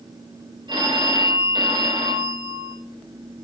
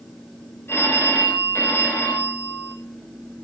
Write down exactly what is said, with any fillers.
(no speech)